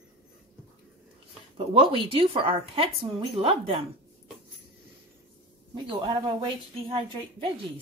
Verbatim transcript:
But what we do for our pets when we love them. We go out of our way to dehydrate veggies.